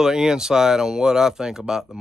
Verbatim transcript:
The inside on what I think about the